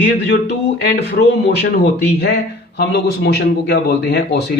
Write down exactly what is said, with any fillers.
इर्द जो to and fro motion होती है हम लोग उस मोशन को क्या बोलते हैं? ऑसिलेशन।